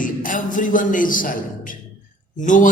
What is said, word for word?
Everyone is silent. No one